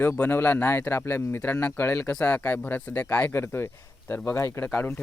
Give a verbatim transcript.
Video बनवला नाही तर आपल्या मित्रांना कळेल कसा काय भरत सध्या काय करतोय. तर बघा इकडे काढून ठेव.